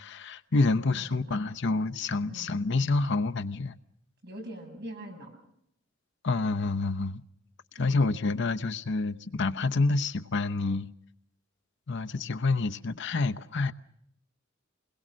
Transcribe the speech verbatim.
遇人不淑吧，就想想没想好，我感觉。有点恋爱脑。嗯，而且我觉得就是哪怕真的喜欢你，呃，这结婚也结得太快。